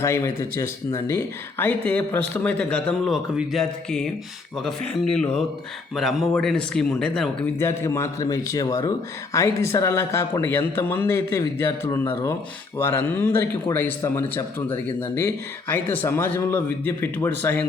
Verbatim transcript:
సహాయం అయితే చేస్తుందండి. అయితే ప్రస్తుతం అయితే గతంలో ఒక విద్యార్థికి ఒక ఫ్యామిలీలో మరి అమ్మఒడి అనే స్కీమ్ ఉండే, దాని ఒక విద్యార్థికి మాత్రమే ఇచ్చేవారు. అయితే సార్ అలా కాకుండా ఎంతమంది అయితే విద్యార్థులు ఉన్నారో వారందరికీ కూడా ఇస్తామని చెప్పడం జరిగిందండి. అయితే సమాజంలో విద్య పెట్టుబడి సహాయం